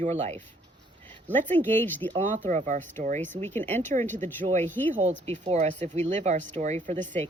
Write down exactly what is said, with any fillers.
your life. Let's engage the author of our story so we can enter into the joy he holds before us if we live our story for the sake